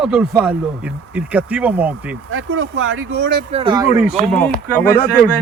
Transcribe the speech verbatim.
il fallo. Il, il cattivo Monti. Eccolo qua, rigore per Rigorissimo. Ha guardato il